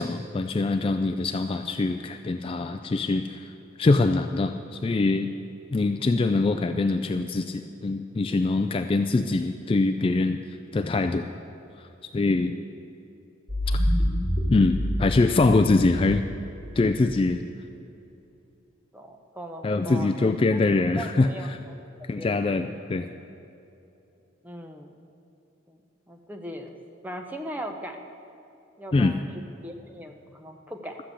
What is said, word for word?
完全按照你的想法去改变它，其实是很难的。所以你真正能够改变的只有自己，嗯，你只能改变自己对于别人的态度。所以，嗯，还是放过自己，还是对自己，还有自己周边的人，更加的对。嗯，自己反正心态要改，要不然别人也可能不改。